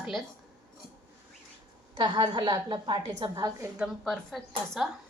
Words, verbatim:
टाकलेत. तर हा झाला आपला पाठीचा भाग एकदम परफेक्ट असा